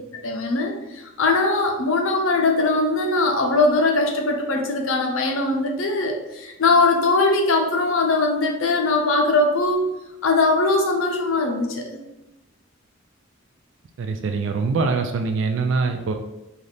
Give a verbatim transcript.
கேட்டுட்டேன்னு. ஆனா மூணாம் வருடத்துல வந்து நான் அவ்ளோ தூரம் கஷ்டப்பட்டு படிச்சதுக்கான பயணம் வந்துட்டு, நான் ஒரு தோல்விக்கு அப்புறம் அத வந்துட்டு நான் பார்க்குறப்போ, அது அவ்ளோ சந்தோஷமா இருந்துச்சு. சரி, சரிங்க. ரொம்ப அழகா சொன்னீங்க. என்னன்னா இப்போ